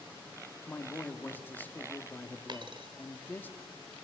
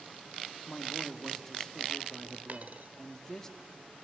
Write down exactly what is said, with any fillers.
My boy was disfigured by the blow, and kissed